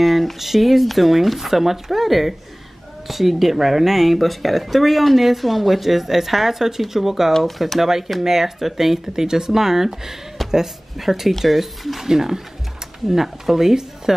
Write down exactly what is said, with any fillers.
And she's doing so much better. She didn't write her name, but she got a three on this one, which is as high as her teacher will go, because nobody can master things that they just learned. That's her teacher's, you know, not beliefs. So